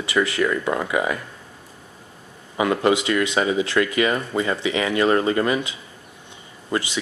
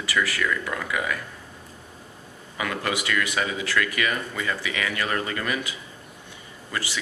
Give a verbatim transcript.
the tertiary bronchi. On the posterior side of the trachea, we have the annular ligament, which